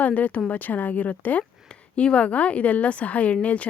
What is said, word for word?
ಅಂದರೆ ತುಂಬ ಚೆನ್ನಾಗಿರುತ್ತೆ. ಇವಾಗ ಇದೆಲ್ಲ ಸಹ ಎಣ್ಣೆಲಿ